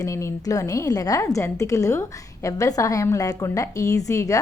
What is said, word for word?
నేను ఇంట్లోనే ఇలాగా జంతికలు ఎవ్వరి సహాయం లేకుండా ఈజీగా